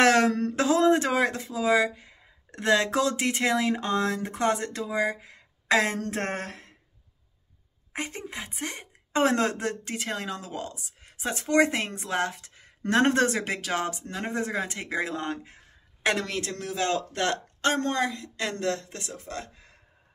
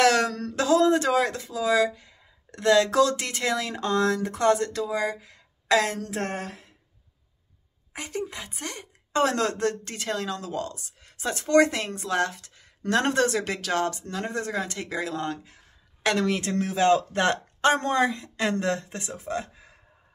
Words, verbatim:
Um, the hole in the door, the floor, the gold detailing on the closet door, and uh, I think that's it. Oh, and the, the detailing on the walls. So that's four things left. None of those are big jobs. None of those are going to take very long. And then we need to move out that armoire and the, the sofa.